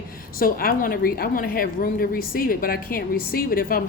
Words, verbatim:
So I want to re- I want to have room to receive it, but I can't receive it if I'm